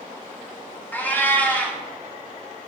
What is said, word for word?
(no speech)